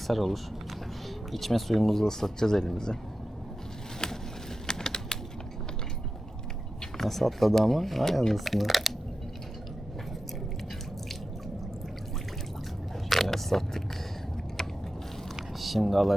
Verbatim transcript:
Sar olur. İçme suyumuzla ıslatacağız elimizi. Nasıl atladı ama? Ay anasını. Şöyle ıslattık. Şimdi alalım.